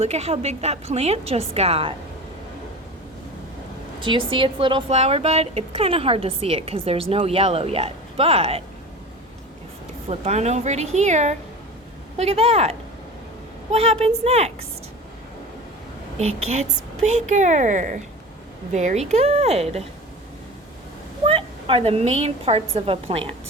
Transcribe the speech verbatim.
Look at how big that plant just got. Do you see its little flower bud? It's kind of hard to see it because there's no yellow yet. But if we flip on over to here, look at that. What happens next? It gets bigger. Very good. What are the main parts of a plant?